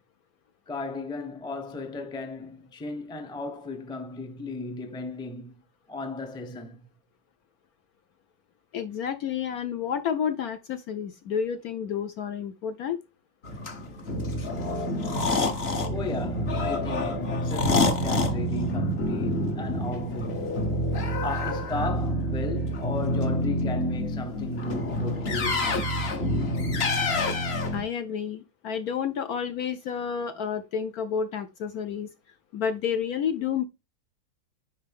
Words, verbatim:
Cardigan or sweater can change an outfit completely depending on the season. Exactly. And what about the accessories? Do you think those are important? Oh yeah, I think accessories can really complete an outfit. A scarf, belt, or jewelry can make something look totally different. I agree. I don't always uh, uh, think about accessories, but they really do.